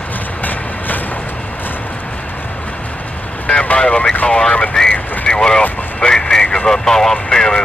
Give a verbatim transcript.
Stand by, let me call R M and D to see what else they see, because that's all I'm seeing is